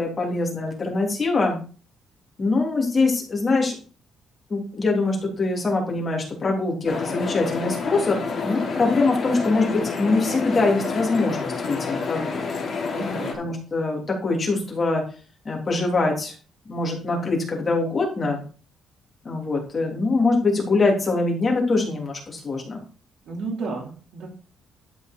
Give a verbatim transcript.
полезная альтернатива. Ну, здесь, знаешь, я думаю, что ты сама понимаешь, что прогулки — это замечательный способ. Но проблема в том, что, может быть, не всегда есть возможность выйти на прогулку. Потому что такое чувство пожевать может накрыть когда угодно. Вот. Ну, может быть, гулять целыми днями тоже немножко сложно. Ну да, да.